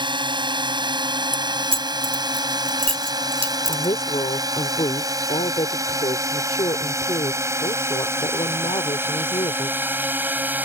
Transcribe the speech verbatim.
On this world of Bleak, all vegetables mature in periods so short that one marvels when he hears it.